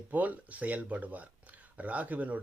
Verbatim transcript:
போல் செயல்படுவார். ராகுவினுடைய